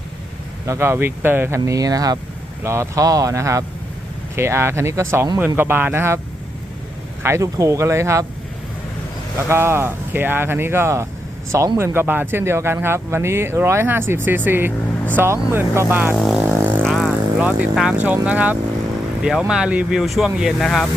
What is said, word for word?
แล้วก็วิกเตอร์คันนี้นะครับล้อท่อนะครับ เค อาร์ คันนี้ก็ สองหมื่น กว่าบาทนะครับขายถูกๆกันเลยครับแล้วก็ เค อาร์ คันนี้ก็ สองหมื่น กว่าบาทเช่นเดียวกันครับวันนี้หนึ่งร้อยห้าสิบซีซี สองหมื่น กว่าบาทอ่ารอติดตามชมนะครับเดี๋ยวมารีวิวช่วงเย็นนะครับ